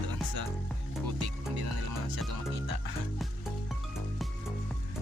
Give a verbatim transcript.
doon sa putik, hindi na nila masyadong makita.